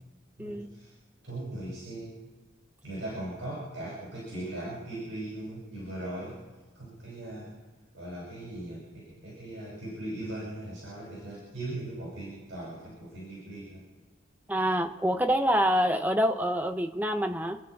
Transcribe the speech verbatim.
Ừm. Thú vị xem. Người ta còn có cả một cái chuyện là anh Ghibli luôn á, vừa vừa rồi á, có một cái, a, gọi là, cái gì nhỉ? Cái cái cái, a, Ghibli Event hay là sao đó, người ta chiếu những cái bộ phim toàn là phim bộ phim Ghibli thôi. À, ủa cái đấy là ở đâu? Ở ở Việt Nam mình hả?